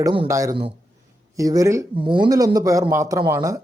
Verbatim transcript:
ഉണ്ടായിരുന്നു. ഇവരിൽ മൂന്നിലൊന്ന് പേർ മാത്രമാണ്